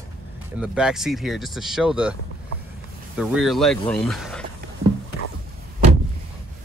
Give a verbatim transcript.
in the back seat here just to show the, the rear leg room.